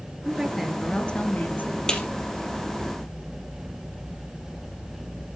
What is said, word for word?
I'm right there, or I'll tell Nancy.